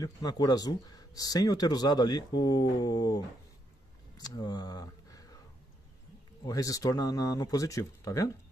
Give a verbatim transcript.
na cor azul, sem eu ter usado ali o, uh, o resistor na, na, no positivo, tá vendo?